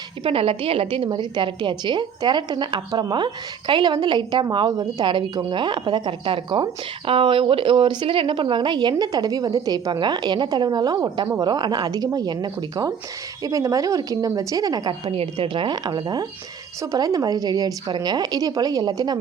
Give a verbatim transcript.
இப்போ எல்லாத்தையும் எல்லாத்தையும் இந்த மாதிரி திரட்டியாச்சு. திரட்டின அப்புறமா கையில் வந்து லைட்டாக மாவு வந்து தடவிக்கோங்க, அப்போ தான் கரெக்டாக இருக்கும். ஒரு ஒரு சிலர் என்ன பண்ணுவாங்கன்னா எண்ணெய் தடவி வந்து தேய்ப்பாங்க. எண்ணெய் தடவினாலும் ஒட்டாமல் வரும், ஆனால் அதிகமாக எண்ணெய் குடிக்கும். இப்போ இந்த மாதிரி ஒரு கிண்ணம் வச்சு இதை நான் கட் பண்ணி எடுத்துடுறேன். அவ்வளோதான், சூப்பராக இந்த மாதிரி ரெடி ஆகிடுச்சு பாருங்கள். இதே போல் எல்லாத்தையும் நம்ம